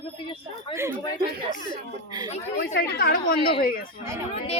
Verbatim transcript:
ওই সাইডে তো আরো বন্ধ হয়ে গেছে।